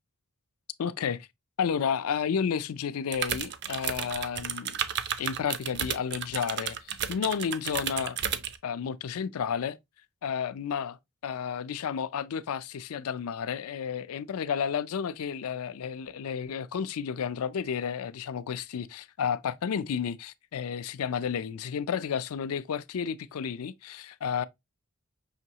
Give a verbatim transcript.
Ok, allora eh, io le suggerirei ehm, in pratica di alloggiare non in zona eh, molto centrale, eh, ma eh, diciamo a due passi sia dal mare e, e in pratica la, la zona che le, le- le consiglio che andrò a vedere, eh, diciamo questi appartamentini, eh, si chiama The Lanes, che in pratica sono dei quartieri piccolini. eh,